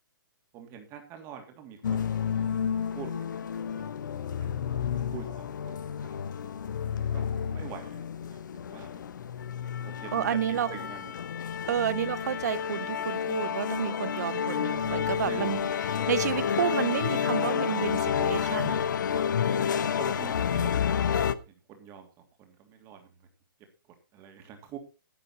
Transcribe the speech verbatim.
ผมเห็นถ้า ถ้ารอดก็ต้องมีคน พูด พูด ไม่ไหว ผมว่า โอเค เออ อันนี้เรา เออ อันนี้เราเข้าใจคุณที่คุณพูดว่า ต้องมีคนยอมคนหนึ่ง เหมือนกับแบบมัน ในชีวิตคู่มันไม่มีคำว่า Win-win situation เห็นคนยอม สอง คนก็ไม่รอดเหมือนกัน เก็บกดอะไรกันทั้งคู่